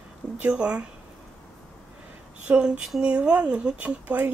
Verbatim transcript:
дела. Солнечные ванны очень полезны.